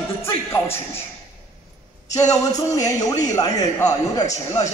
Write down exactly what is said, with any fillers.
的最高城市。现在我们中年油腻男人啊，有点钱了。